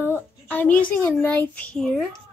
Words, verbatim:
So I'm using a knife here.